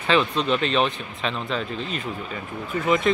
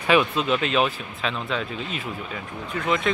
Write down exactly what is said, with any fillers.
才有资格被邀请，才能在这个艺术酒店住。据说这